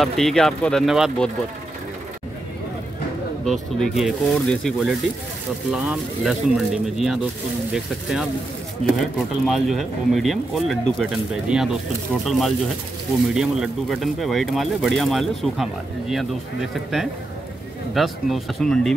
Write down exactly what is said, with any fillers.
अब ठीक है, आपको धन्यवाद बहुत बहुत। दोस्तों देखिए एक और देसी क्वालिटी रतलाम लहसुन मंडी में। जी हाँ दोस्तों, देख सकते हैं आप जो है टोटल माल जो है वो मीडियम और लड्डू पैटर्न पे। जी हाँ दोस्तों, टोटल माल जो है वो मीडियम और लड्डू पैटर्न पे। वाइट माल है, बढ़िया माल है, सूखा माल है। जी हाँ दोस्तों, देख सकते हैं दस नौ लहसुन मंडी में।